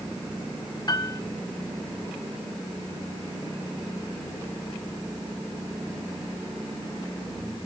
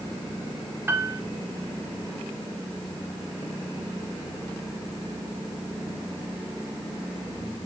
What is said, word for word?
(no speech)